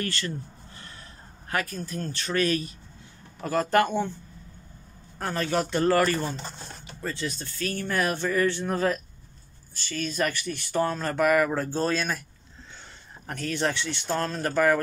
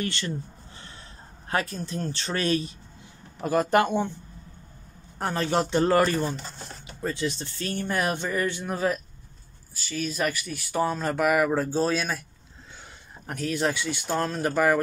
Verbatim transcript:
Hackington three. I got that one, and I got the lorry one, which is the female version of it. She's actually storming a bar with a guy in it, and he's actually storming the bar with